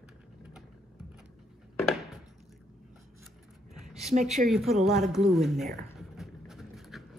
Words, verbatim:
Just make sure you put a lot of glue in there.